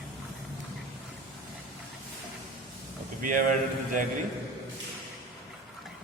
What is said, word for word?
Okay, we have added the jaggery.